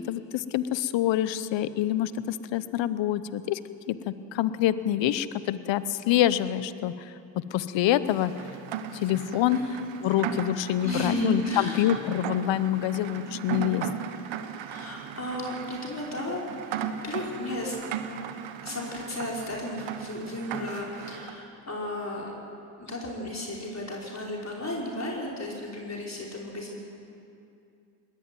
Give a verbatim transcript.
Это вот ты с кем-то ссоришься, или, может, это стресс на работе. Вот есть какие-то конкретные вещи, которые ты отслеживаешь, что вот после этого телефон в руки лучше не брать, ну или компьютер в онлайн-магазин лучше не лезть. А, иногда, во-первых, мне с- сам процесс, да, там, вы- выбора, а, да, там, если либо это оффлайн, либо онлайн, неправильно, то есть, например, если это магазин